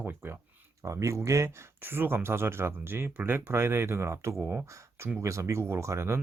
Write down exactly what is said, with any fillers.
하고 있고요. 어, 미국의 추수감사절이라든지 블랙 프라이데이 등을 앞두고 중국에서 미국으로 가려는